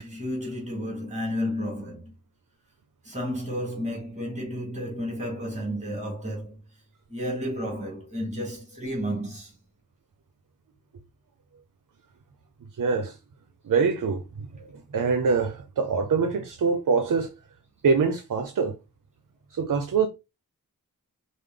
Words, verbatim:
hugely towards annual profit. Some stores make twenty to twenty-five percent of their yearly profit in just three months. Yes, very true. And uh, the automated store process payments faster. So customers